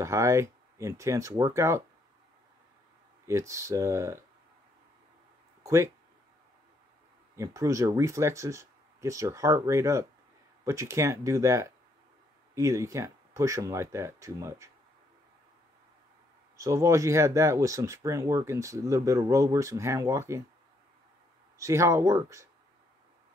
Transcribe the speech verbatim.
a high intense workout. It's uh, quick, improves their reflexes, gets their heart rate up, but you can't do that either. You can't push them like that too much. So as long as you had that with some sprint work and a little bit of road work, some hand walking, see how it works.